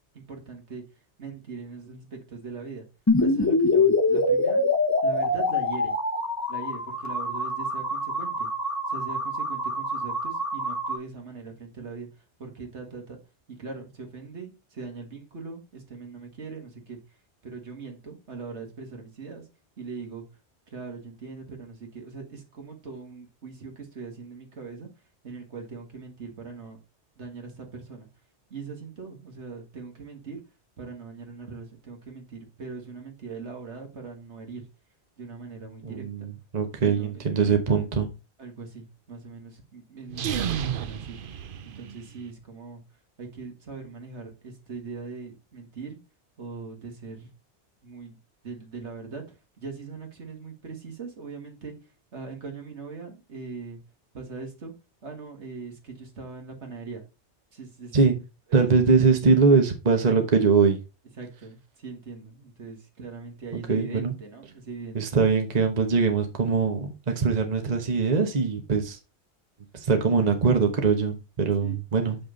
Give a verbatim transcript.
importante mentir en esos aspectos de la vida. Pues eso es lo que yo voy. La primera, la verdad la hiere, la hiere porque la verdad es de sea consecuente, o sea, sea consecuente con sus actos y no actúe de esa manera frente a la vida, porque ta, ta, ta, y claro, se ofende, se daña el vínculo, este men no me quiere, no sé qué, pero yo miento a la hora de expresar mis ideas y le digo, claro, yo entiendo, pero no sé qué, o sea, es como todo un juicio que estoy haciendo en mi cabeza en el cual tengo que mentir para no dañar a esta persona. Y es así en todo, o sea, tengo que mentir para no dañar una relación, tengo que mentir, pero es una mentira elaborada para no herir de una manera muy directa. Mm, ok, Sí, entiendo ese punto. algo así, más o menos, en mi caso funciona así. Entonces sí, es como hay que saber manejar esta idea de mentir o de ser muy de, de la verdad. Ya si son acciones muy precisas, obviamente, ah, engaño a mi novia, eh, pasa esto, ah no, eh, es que yo estaba en la panadería. Sí, es, es Sí, tal vez de ese precisamente. estilo es más a lo que yo voy. Exacto, sí entiendo. Entonces, claramente ahí Ok, es bueno, evidente, ¿no? Es evidente. está bien que ambos lleguemos como a expresar nuestras ideas y pues estar como en acuerdo, creo yo. Pero Sí, bueno,